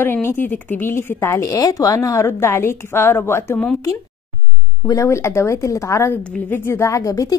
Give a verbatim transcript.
ان انتي تكتبي لي في التعليقات وانا هرد عليكي في اقرب وقت ممكن. ولو الادوات اللي اتعرضت في الفيديو ده عجبتك